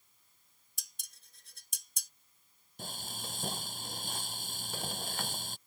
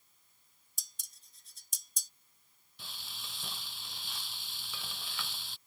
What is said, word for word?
(no speech)